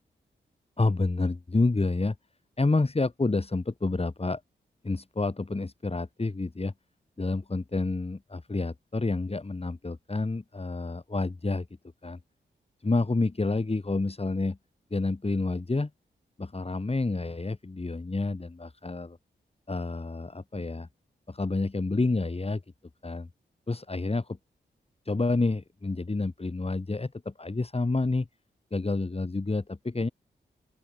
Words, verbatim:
Oh, bener juga ya. Emang sih aku udah sempet beberapa inspo ataupun inspiratif gitu ya, dalam konten afiliator yang nggak menampilkan, eee, wajah gitu kan. Cuma aku mikir lagi kalau misalnya nggak nampilin wajah, bakal rame nggak ya videonya dan bakal, eee, apa ya, bakal banyak yang beli nggak ya gitu kan. Terus akhirnya aku coba nih menjadi nampilin wajah, eh tetep aja sama nih, gagal-gagal juga. Tapi kayaknya